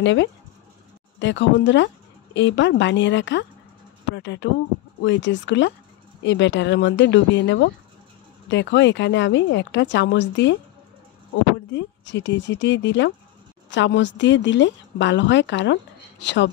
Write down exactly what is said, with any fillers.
নেবে। দেখো বন্ধুরা, এইবার বানিয়ে রাখা পটেটো ওয়েজেসগুলো এই ব্যাটারের মধ্যে ডুবিয়ে নেব। দেখো এখানে আমি একটা চামচ দিয়ে উপর দিয়ে ছিটিয়ে ছিটিয়ে দিলাম। চামচ দিয়ে দিলে ভালো হয়, কারণ সব